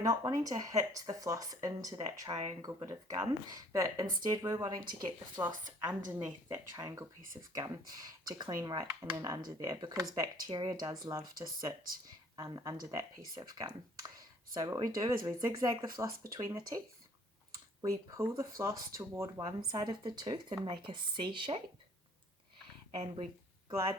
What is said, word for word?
not wanting to hit the floss into that triangle bit of gum, but instead we're wanting to get the floss underneath that triangle piece of gum to clean right in and under there, because bacteria does love to sit um, under that piece of gum. So what we do is we zigzag the floss between the teeth, we pull the floss toward one side of the tooth and make a C shape, and we glide